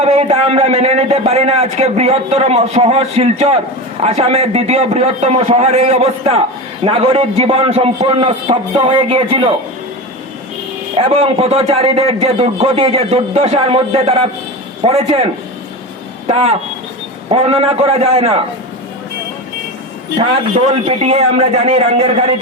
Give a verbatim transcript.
এটা আমরা মেনে নিতে পারি না। আজকে বৃহত্তর শহর শিলচর, আসামের দ্বিতীয় বৃহত্তম শহর, এই অবস্থা। নাগরিক জীবন সম্পূর্ণ স্তব্ধ হয়ে গিয়েছিল এবং পথচারীদের যে দুর্গতি, যে দুর্দশার মধ্যে তারা পড়েছেন তা বর্ণনা করা যায় না। ঢাক ঢোল পিটিয়ে আমরা জানি রাঙ্গেরখালি